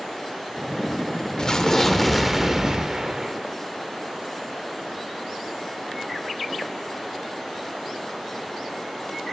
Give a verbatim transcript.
(no speech)